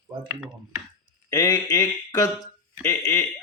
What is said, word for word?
એક એક જ એ